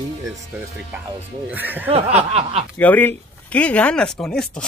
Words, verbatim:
este, destripados, ¿no? Gabriel, ¿qué ganas con estos?